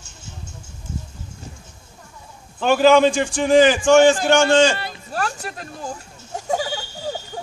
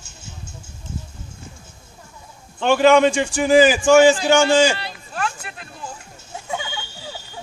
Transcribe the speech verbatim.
Co gramy, dziewczyny? Co jest grane? Złamcie ten mur!